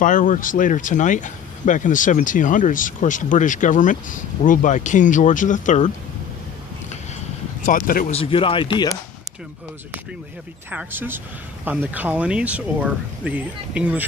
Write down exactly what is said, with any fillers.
fireworks later tonight. Back in the seventeen hundreds, of course, the British government, ruled by King George the Third, thought that it was a good idea to impose extremely heavy taxes on the colonies or the English